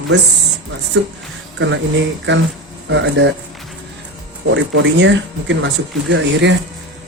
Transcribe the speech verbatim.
bes masuk, karena ini kan uh, ada pori-porinya, mungkin masuk juga, akhirnya